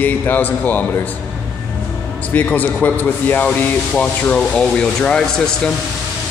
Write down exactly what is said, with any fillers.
eight thousand kilometers. This vehicle is equipped with the Audi Quattro all-wheel drive system.